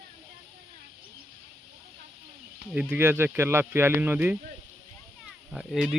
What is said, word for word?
এইদিকে আছে কেল্লা পিয়ালি নদী আর এইদিকে